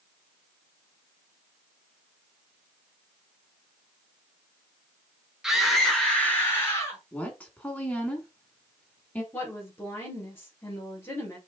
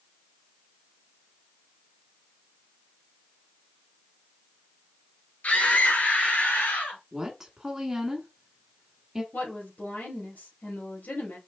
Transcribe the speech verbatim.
What, Pollyanna? And what was blindness and the legitimate